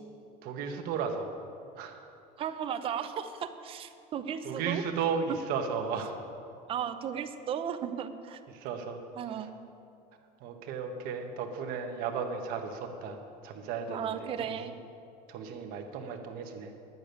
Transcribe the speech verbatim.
독일 수도라서. 아, 맞아. 독일 수도? 독일 수도 있어서. 어, 독일 수도? 있어서. 어. 오케이, 오케이. 덕분에 야밤에 잘 웃었다. 잠자야 되는데. 아, 그래. 정신이 말똥말똥해지네.